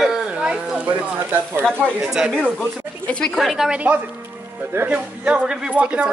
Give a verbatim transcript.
But it's not that part. That part is in the middle. Go to. It's recording already. Pause it. Okay, yeah, we're gonna be walking out.